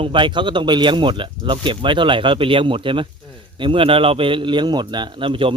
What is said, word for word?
ลงไปเขาก็ต้องไปเลี้ยงหมดแหละเราเก็บไว้เท่าไหร่เขาไปเลี้ยงหมดใช่ไหมในเมื่อเราไปเลี้ยงหมดนะท่านผู้ชม